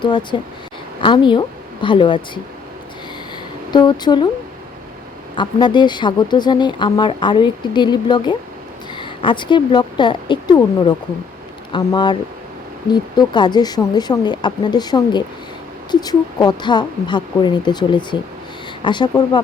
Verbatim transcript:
সুস্থ আছেন, আমিও ভালো আছি। তো চলুন আপনাদের স্বাগত জানাই আমার আরও একটি ডেলি ব্লগে। আজকের ব্লগটা একটু অন্যরকম। আমার নিত্য কাজের সঙ্গে সঙ্গে আপনাদের সঙ্গে কিছু কথা ভাগ করে নিতে চলেছি। আশা করব